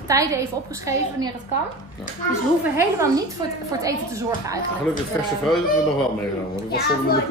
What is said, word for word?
tijden even opgeschreven wanneer dat kan. Ja. Dus we hoeven helemaal niet voor het, voor het eten te zorgen eigenlijk. Gelukkig verse fruit hebben we nog wel meegenomen. Dat was ja,